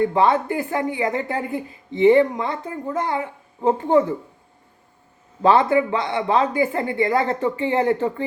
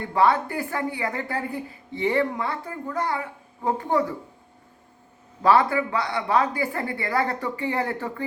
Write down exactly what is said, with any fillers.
భారతదేశాన్ని ఎదగటానికి ఏ మాత్రం కూడా ఒప్పుకోదు. భారత భారతదేశాన్ని ఎలాగ తొక్కేయాలి తొక్కే